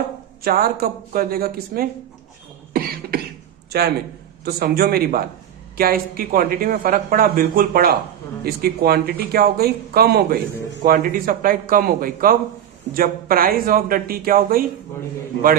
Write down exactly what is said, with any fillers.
चार कप कर देगा किसमें, चाय में। तो समझो मेरी बात, क्या इसकी क्वांटिटी में फर्क पड़ा? बिल्कुल पड़ा। इसकी क्वांटिटी क्या हो गई, कम हो गई। क्वांटिटी सप्लाइड कम हो गई। कब? जब प्राइस ऑफ द टी क्या हो गई, बढ़ गई।